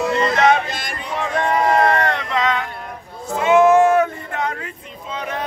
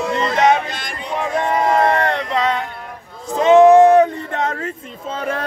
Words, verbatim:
Solidarity forever. Solidarity forever.